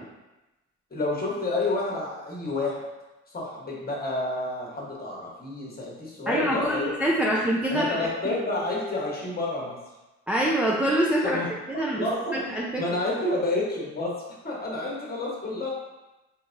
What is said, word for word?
لو شفت اي واحد اي واحد صاحبك بقى، حد تعرفيه، سالتيه السؤال ايوه ده كله هي- سافر عشان كده. انا تلات عيلتي عايشين بره مصر. ايوه كله سافر عشان كده، مش فجأة ما الفكرة. انا عيلتي ما بقتش في مصر. انا عيلتي خلاص كلها